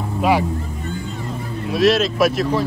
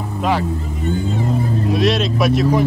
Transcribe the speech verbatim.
Так, Верик потихоньку.